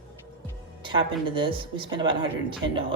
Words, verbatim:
tap into this. We spent about one hundred ten dollars